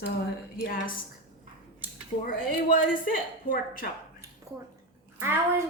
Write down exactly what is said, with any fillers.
So he asked for a, what is it? Pork chop. Pork. I always